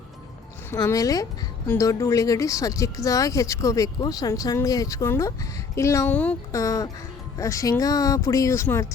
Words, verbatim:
ಆಮೇಲೆ ಒಂದು ದೊಡ್ಡ ಉಳ್ಳಿಗಡ್ಡೆ ಸ ಚಿಕ್ಕದಾಗಿ ಹೆಚ್ಕೋಬೇಕು, ಸಣ್ಣ ಸಣ್ಣಗೆ ಹೆಚ್ಕೊಂಡು. ಇಲ್ಲಿ ನಾವು ಶೇಂಗಾ ಪುಡಿ ಯೂಸ್ ಮಾಡ್ತೀವಿ.